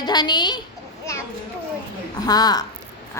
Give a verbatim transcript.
राजधानी? हा